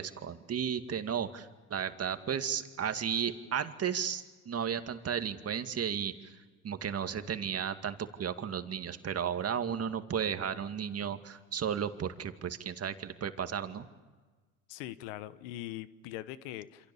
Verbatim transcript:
escondite, no, la verdad, pues así antes no había tanta delincuencia y como que no se tenía tanto cuidado con los niños, pero ahora uno no puede dejar a un niño solo porque pues quién sabe qué le puede pasar, ¿no? Sí, claro. Y fíjate que